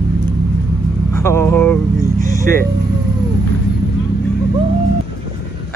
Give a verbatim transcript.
Holy shit.